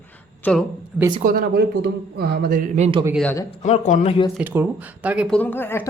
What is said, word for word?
চলো বেশি কথা না বলে প্রথম আমাদের মেন টপিকে যাওয়া যায়। আমরা কর্নার কীভাবে সেট করবো তার আগে প্রথম একটা